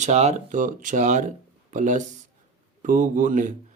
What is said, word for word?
चार, तो चार प्लस टू गुने